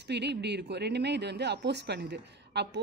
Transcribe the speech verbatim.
Speed இப்படி இருக்கும். ரெண்டுமே இது வந்து அப்போஸ் பண்ணுது. அப்போ